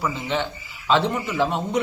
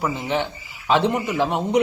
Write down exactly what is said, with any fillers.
பண்ணுங்க. அது மட்டும் இல்லாமல் உங்களுக்கு